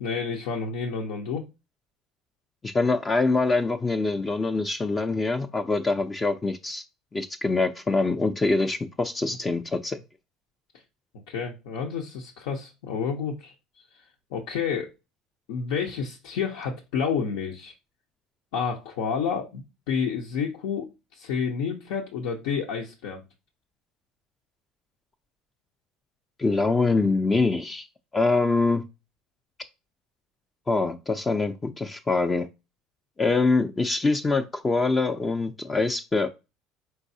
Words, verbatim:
Nee, ich war noch nie in London, du? Ich war nur einmal ein Wochenende in London, ist schon lang her, aber da habe ich auch nichts, nichts gemerkt von einem unterirdischen Postsystem tatsächlich. Okay, ja, das ist krass, aber gut. Okay, welches Tier hat blaue Milch? A. Koala, B. Seekuh, C. Nilpferd oder D. Eisbär? Blaue Milch. Ähm, oh, das ist eine gute Frage. Ähm, ich schließe mal Koala und Eisbär